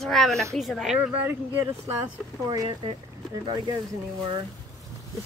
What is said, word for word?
We're having a piece of that. Everybody can get a slice before you, everybody goes anywhere.